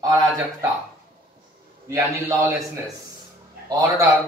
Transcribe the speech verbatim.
अराजकता यानी lawlessness, order